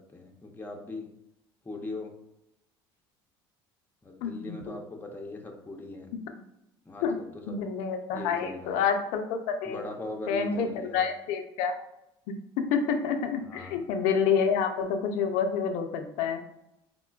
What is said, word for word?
करते हैं, क्योंकि आप भी फूडी हो और दिल्ली में तो आपको पता ही है सब फूडी हैं। आजकल तो सब दिल्ली में तो यही हाई, चल तो रहा है, आजकल तो सभी बड़ा पाव गर्मी ट्रेंड भी चल चल रही रहा है है। इस चीज का। हाँ। ये दिल्ली है, यहाँ पे तो कुछ भी पॉसिबल हो सकता है।